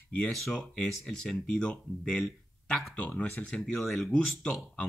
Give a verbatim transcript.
Y eso es el sentido del tacto, no es el sentido del gusto,